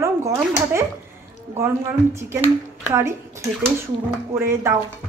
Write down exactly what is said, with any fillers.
গরম ভাতে গরম গরম চিকেন কারি খেতে শুরু করে দাও।